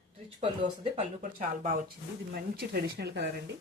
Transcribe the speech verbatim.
Rich పళ్ళు వస్తుంది. పళ్ళు కూడా చాలా బాగా వచ్చింది. ఇది మంచి ట్రెడిషనల్ కలర్ అండి.